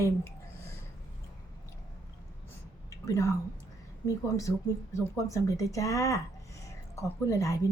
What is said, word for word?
พี่น้องมีความสุขมีประสบความสำเร็จด้วยจ้าขอบคุณหลายๆพี่